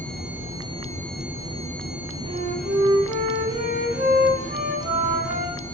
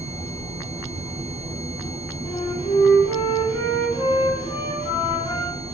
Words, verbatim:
(no speech)